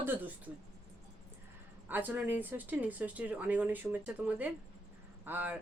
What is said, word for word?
দুস্থ আচরণ নীলষষ্ঠী নীলষষ্ঠীর অনেক অনেক শুভেচ্ছা তোমাদের। আর